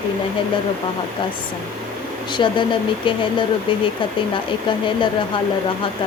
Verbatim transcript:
ಪಿನ ಹೆಲ್ಲರ ಬಹಕಸ ಶದನ ಮಿಕೆ ಹೆಲ್ಲರು ಬೆಹೆ ಕತೆನ ಏಕ ಹೆಲ್ಲರ ಹಾಲರ ಹಾಕ